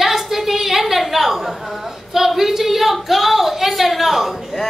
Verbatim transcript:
Destiny in the Lord. Uh-huh. For reaching your goal in the Lord. Yeah.